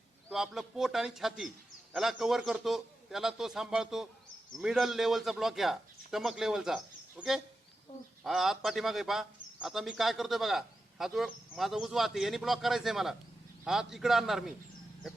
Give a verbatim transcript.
तो आपलं पोट आणि छाती याला कव्हर करतो, त्याला तो सांभाळतो. मिडल लेवलचा ब्लॉक घ्या, स्टमक लेवलचा. ओके, हात पाठीमागे पहा. आता मी काय करतोय बघा, हा जो माझा उजवा हात याने ब्लॉक करायचा आहे मला. हात इकडे आणणार मी,